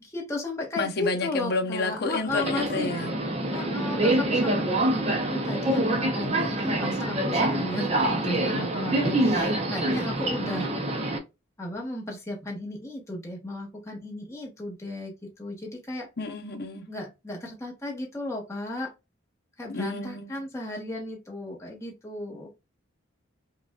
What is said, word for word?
Gitu, sampai kayak Masih gitu banyak yang loh, belum Kak. dilakuin Heeh, ternyata masih ya. heeh, tetap Maybe the sampai wrong button kayak or gitu. express Pas text. The aku next sampai stop is eee, fifty-ninth kayaknya Street. aku udah, apa, mempersiapkan ini itu deh, melakukan ini itu deh, gitu. Jadi kayak Mhm mhm. nggak nggak tertata gitu loh, Kak. Kayak Mmm. berantakan seharian itu, kayak gitu.